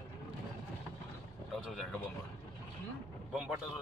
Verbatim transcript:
touch हो जाएगा bumper, bumper touch हो